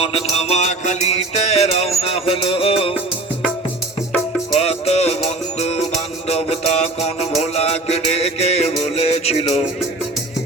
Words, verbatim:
ধামা খালিতে রওনা হলো কত বন্ধু বান্ধব তখন ভোলাকে ডেকে বলেছিল